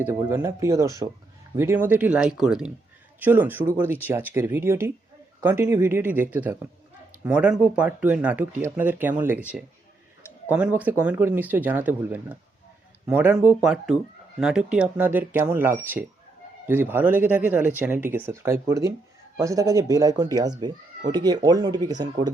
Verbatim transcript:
দিতে ভুলবেন না প্রিয় দর্শক, ভিডিওর মধ্যে একটি লাইক করে দিন। চলুন শুরু করে দিচ্ছি আজকের ভিডিওটি। কন্টিনিউ ভিডিওটি দেখতে থাকুন। মডার্ন বউ পার্ট টু এর নাটকটি আপনাদের কেমন লেগেছে কমেন্ট বক্সে কমেন্ট করে নিশ্চয়ই জানাতে ভুলবেন না। মডার্ন বউ পার্ট টু নাটকটি আপনাদের কেমন লাগছে? যদি ভালো লেগে থাকে তাহলে চ্যানেলটিকে সাবস্ক্রাইব করে দিন। পাশে থাকা যে বেল আইকনটি আসবে ওটিকে অল নোটিফিকেশান করে